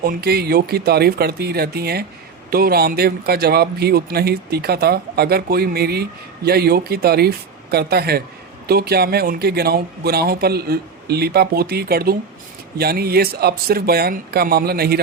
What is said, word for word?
उनके योग की तारीफ़ करती रहती हैं। तो रामदेव का जवाब भी उतना ही तीखा था। अगर कोई मेरी या योग की तारीफ़ करता है तो क्या मैं उनके गुनाहों गुनाहों पर लीपा पोती कर दूं? यानी ये अब सिर्फ बयान का मामला नहीं रहा।